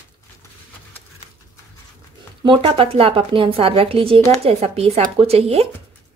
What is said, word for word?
मोटा पतला आप अपने अनुसार रख लीजिएगा, जैसा पीस आपको चाहिए।